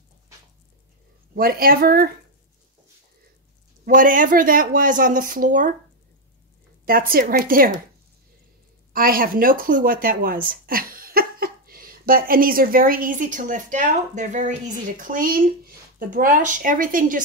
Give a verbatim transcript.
Whatever, whatever that was on the floor, that's it right there. I have no clue what that was. But, and these are very easy to lift out. They're very easy to clean. The brush, everything just